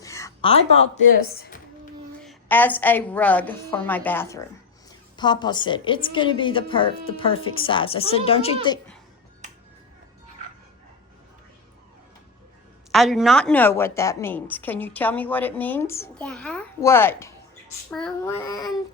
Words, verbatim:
I bought this as a rug for my bathroom. Papa said, it's going to be the, per the perfect size. I said, don't you think? I do not know what that means. Can you tell me what it means? Yeah. What? Mama,